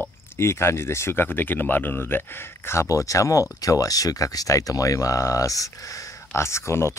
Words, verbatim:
いい感じで収穫できるのもあるので、かぼちゃも今日は収穫したいと思います。あそこの